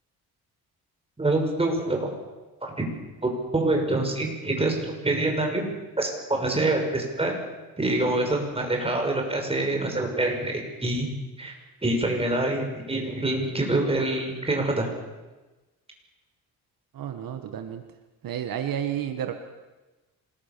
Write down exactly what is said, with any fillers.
Let's go. Grupo vectores infinitos no quería nadie, pues ponerse esta, y como eso es más alejado de lo que hace nuestra carne y, y enfermedad y, y el, que el que nos mata. Oh, no, totalmente. Eh, Ahí, ahí, de,